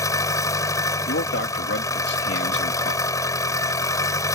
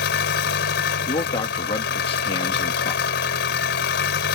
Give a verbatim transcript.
The old doctor rubbed his hands and talked.